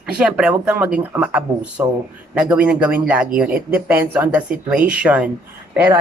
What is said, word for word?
Siyempre, huwag kang maging maabuso na gawin ng gawin lagi yun. It depends on the situation. Pero